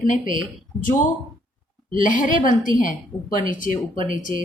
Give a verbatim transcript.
पे जो लहरें बनती हैं ऊपर नीचे ऊपर नीचे